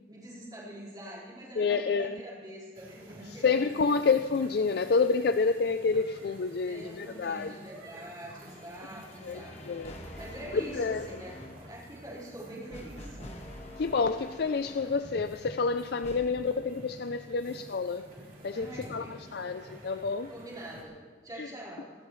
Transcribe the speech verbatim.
É, é. Sempre com aquele fundinho, né? Toda brincadeira tem aquele fundo de, de verdade. Pois é. Que bom, fico feliz por você. Você falando em família me lembrou que eu tenho que buscar minha filha na escola. A gente se fala mais tarde, tá bom?